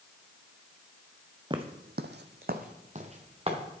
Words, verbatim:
(no speech)